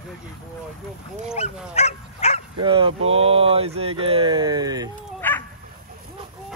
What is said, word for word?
Ziggy boy, good boy now. Good boy, Ziggy.